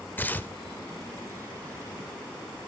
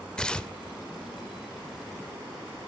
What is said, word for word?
(no speech)